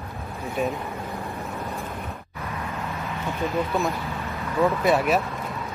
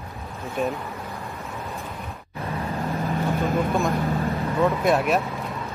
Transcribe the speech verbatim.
Detail. अब तो दोस्तों मैं रोड पे आ गया।